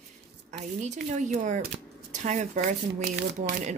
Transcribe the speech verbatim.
Uh, you need to know your time of birth and where you were born in